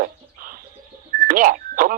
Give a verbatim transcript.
เนี่ยผม